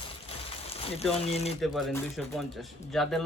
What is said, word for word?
এটাও নিয়ে নিতে পারেন দুইশো পঞ্চাশ। যাদের